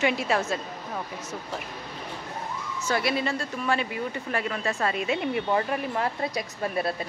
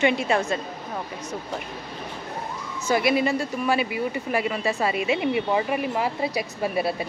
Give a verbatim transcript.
Twenty thousand. Okay, super. So again ಇನ್ನೊಂದು ತುಂಬಾ beautiful ಆಗಿರುವಂಥ ಸಾರಿ ಇದೆ. ನಿಮಗೆ ಬಾರ್ಡ್ರಲ್ಲಿ ಮಾತ್ರ ಚೆಕ್ಸ್ ಬಂದಿರುತ್ತೆ